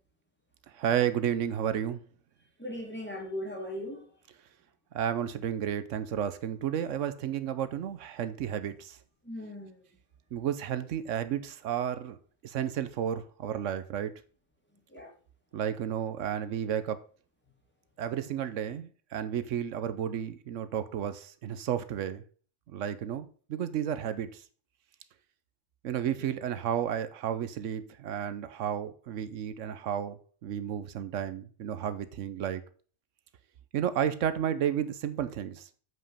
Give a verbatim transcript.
Hi, good evening. How are you? Good evening, I'm good. How are you? I'm also doing great. Thanks for asking. Today I was thinking about, you know, healthy habits Hmm. because healthy habits are essential for our life, right? Yeah. Like, you know, and we wake up every single day and we feel our body, you know, talk to us in a soft way. Like, you know, because these are habits. You know, we feel and how I how we sleep and how we eat and how we move sometime, you know, how we think like you know, I start my day with simple things